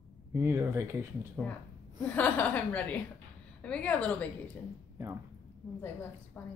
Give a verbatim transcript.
You need a vacation too. Yeah. I'm ready. I'm gonna get a little vacation. Yeah. Once I left Spanish.